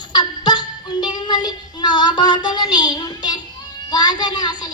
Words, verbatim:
అబ్బా ఉండే మిమ్మల్ని నా బాధలో నేనుంటే బాధన అసలు